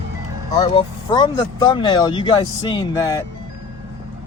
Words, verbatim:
All right, well, from the thumbnail, you guys seen that